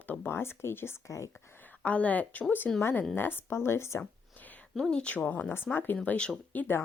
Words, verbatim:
коктебельський чизкейк. Але чомусь він в мене не спалився. Ну нічого, на смак він вийшов ідеально.